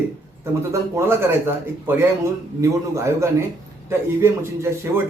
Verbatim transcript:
तर मतदान कोणाला करायचा एक पर्याय म्हणून निवडणूक आयोगाने त्या ईव्हीएम मशीनच्या शेवट